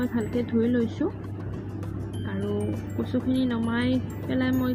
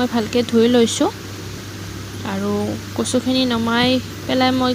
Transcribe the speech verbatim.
ভালকৈ ধুই লৈছোঁ আৰু কচুখিনি নমাই পেলাই মই